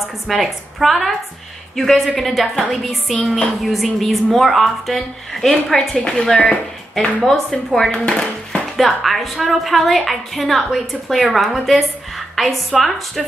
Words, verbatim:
Cosmetics products. You guys are gonna definitely be seeing me using these more often. In particular, and most importantly, the eyeshadow palette. I cannot wait to play around with this. I swatched a